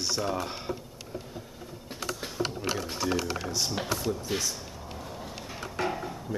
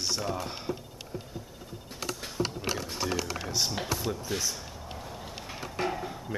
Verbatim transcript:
So what we're gonna do is flip this